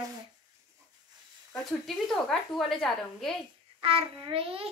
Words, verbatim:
कल छुट्टी भी तो होगा, टू वाले जा रहे होंगे। अरे